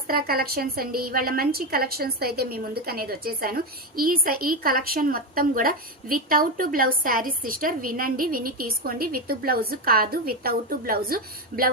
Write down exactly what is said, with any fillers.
వస్త్ర కలెక్షన్స్ అండి. ఇవాళ మంచి కలెక్షన్స్ తో అయితే మీ ముందుకు అనేది వచ్చేసాను. ఈ ఈ కలెక్షన్ మొత్తం కూడా వితౌట్ బ్లౌజ్ శారీస్ సిస్టర్, వినండి, విని తీసుకోండి. విత్ బ్లౌజ్ కాదు, వితౌట్ బ్లౌజ్ బ్లౌజ్